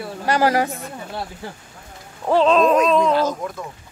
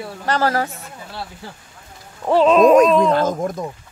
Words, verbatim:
Vámonos. ¡Oh! ¡Uy, cuidado, gordo!